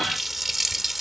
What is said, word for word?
(no speech)